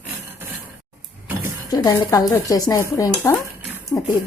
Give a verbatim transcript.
చూడండి కలర్ వచ్చేసినాయి. ఇప్పుడు ఇంకా